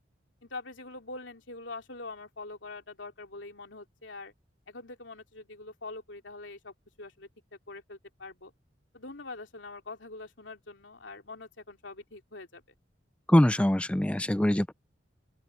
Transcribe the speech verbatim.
কিন্তু আপনি যেগুলো বললেন সেগুলো আসলেও আমার ফলো করাটা দরকার বলেই মনে হচ্ছে। আর এখন থেকে মনে হচ্ছে যদি এগুলো ফলো করি তাহলে এই সবকিছু আসলে ঠিকঠাক করে ফেলতে পারবো। তো ধন্যবাদ আসলে আমার কথাগুলো শোনার জন্য। আর মনে হচ্ছে এখন সবই ঠিক হয়ে যাবে। কোনো সমস্যা নেই। আশা করি যে